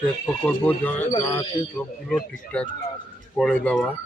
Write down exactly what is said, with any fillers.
সেচ প্রকল্প যা যা আছে সবগুলো ঠিকঠাক করে দেওয়া।